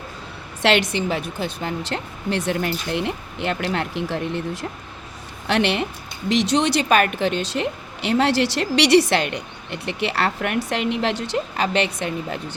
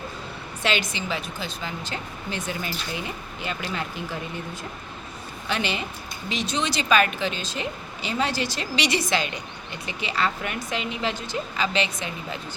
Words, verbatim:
Side સીમ બાજુ ખસવાનું છે measurement લઈને, એ આપણે માર્કિંગ કરી લીધું છે. અને બીજો જે પાર્ટ કર્યો છે એમાં જે છે બીજી સાઈડે, એટલે કે આ ફ્રન્ટ સાઈડની બાજુ છે, આ બેક સાઈડની બાજુ